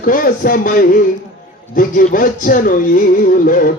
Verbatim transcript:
కోసమై దిగి వచ్చను ఈ లోక